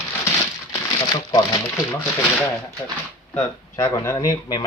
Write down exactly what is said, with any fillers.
ถ้าต้องก่อนหกโมงครึ่งเนาะจะเป็นไม่ได้ฮะถ้าช้ากว่านั้นอันนี้ใหม่